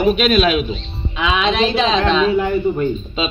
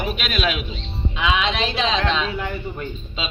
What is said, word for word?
હું કેને લાવ્યો તો આ રાઈડા હતા મે લાવ્યો તો ભાઈ.